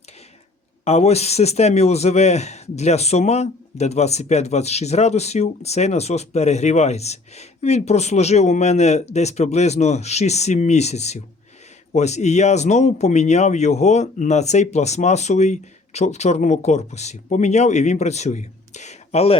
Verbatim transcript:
А ось в системі У З В для Сома, де двадцять п'ять - двадцять шість градусів, цей насос перегрівається. Він прослужив у мене десь приблизно шість-сім місяців. Ось, і я знову поміняв його на цей пластмасовий в чорному корпусі. Поміняв, і він працює. Але